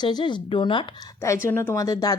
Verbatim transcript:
সাইজের ডোনাট, তাই জন্য তোমাদের দাদা